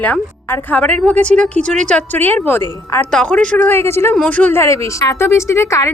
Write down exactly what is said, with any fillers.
আর খাবারের ভোগে ছিল খিচুড়ি, চচ্চড়ি আর বোঁদে। আর তখনই শুরু হয়ে গেছিল মুষলধারে বৃষ্টি। এত বৃষ্টিতে কারেন্ট